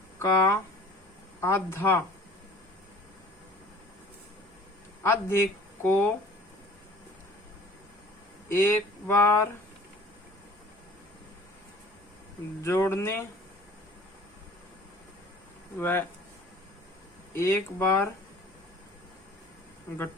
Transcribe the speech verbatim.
का आधा, अधिक को एक बार जोड़ने व एक बार घटाने